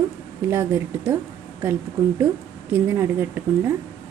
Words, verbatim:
ఇలా గరిటెతో కలుపుకుంటూ కిందన అడుగట్టకుండా